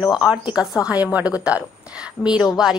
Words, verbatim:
ఆర్థిక సహాయం అడుగుతారు. మీరు వారి